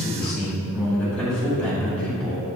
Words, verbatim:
This is seen among the colorful bamboo people.